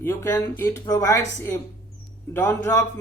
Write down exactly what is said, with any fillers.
You can, it provides a down drop